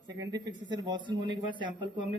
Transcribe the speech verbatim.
secondary fixation washing होने के बाद सैंपल को हमने